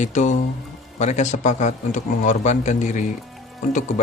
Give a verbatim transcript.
Itu mereka sepakat untuk mengorbankan diri untuk kebaikan